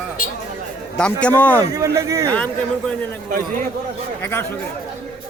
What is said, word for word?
দাম কেমন?